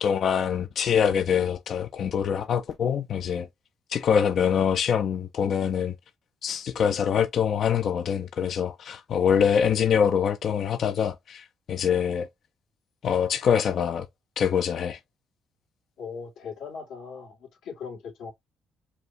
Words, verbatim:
동안 티에이하게 되었다 공부를 하고 이제 치과의사 면허 시험 보면은 치과의사로 활동하는 거거든. 그래서 어, 원래 엔지니어로 활동을 하다가 이제 어, 치과의사가 되고자 해. 오, 대단하다. 어떻게 그런 결정?